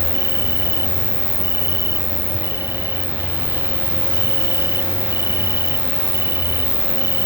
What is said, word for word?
(no speech)